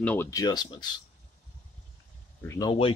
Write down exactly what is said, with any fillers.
no adjustments. There's no way